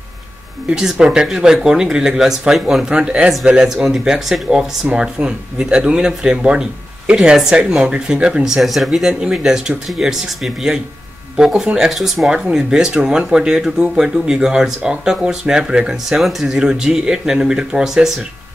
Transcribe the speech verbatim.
It is protected by Corning Gorilla Glass five on front as well as on the back side of the smartphone with aluminum frame body. It has side-mounted fingerprint sensor with an image density of three eighty-six p p i. Pocophone X two smartphone is based on one point eight to two point two gigahertz octa-core Snapdragon seven thirty G eight nanometer processor.